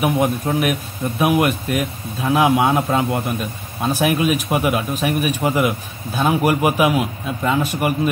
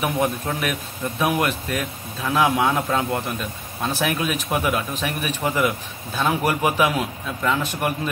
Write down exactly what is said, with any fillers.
యుద్ధం పోతుంది చూడండి. యుద్ధం వస్తే ధన మాన ప్రాణం పోతుంటారు. మన సైనికులు చచ్చిపోతారు, అటు సైనికులు చచ్చిపోతారు, ధనం కోల్పోతాము, ప్రాణ నష్టం కలుగుతుంది.